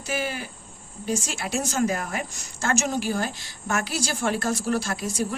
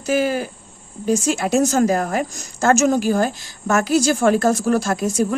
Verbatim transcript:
তে বেশি অ্যাটেনশন দেওয়া হয় তার জন্য কি হয় বাকি যে ফলিকালসগুলো থাকে সেগুলো